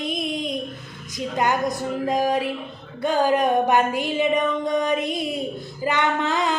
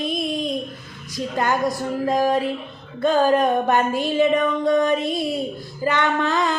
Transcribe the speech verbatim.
सीता ग सुंदरी घर बांधिले डोंगरी रामा